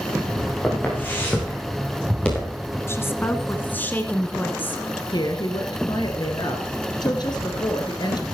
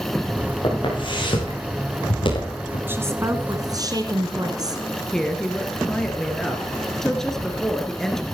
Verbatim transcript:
She spoke with shaken voice. Here he went quietly enough, till just before the end